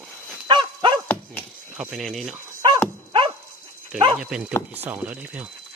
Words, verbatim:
นี่เข้าไปในนี้เนาะตัวนี้จะเป็นตัวที่สองแล้วได้เพียง